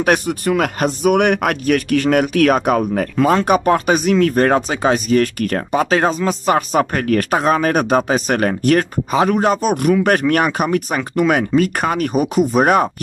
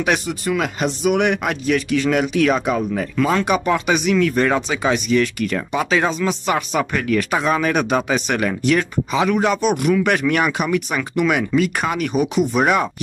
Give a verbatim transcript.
Տեսությունը հզոր է, այդ երկիրն էլ տիրակալն է։ Մանկապարտեզի մի վերացեք այս երկիրը։ Պատերազմը սարսափելի է, տղաները դա տեսել են։ Երբ հարյուրավոր ռումբեր միանգամից ընկնում են մի քանի հոգու վրա,